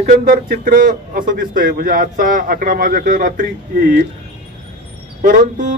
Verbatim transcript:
एकंदर चित्र असं दिसतंय, म्हणजे आजचा आकडा माझ्याकडे रात्री येईल, परंतु